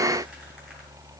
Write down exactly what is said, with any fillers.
(no speech)